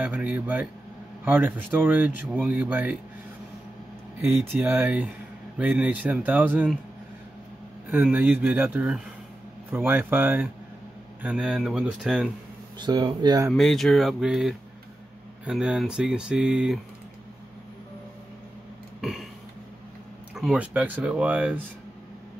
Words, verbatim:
five hundred gigabyte hard drive for storage, one gigabyte A D T I Radeon H seven thousand, and the U S B adapter for Wi-Fi, and then the Windows ten. So yeah, a major upgrade. And then so you can see more specs of it wise.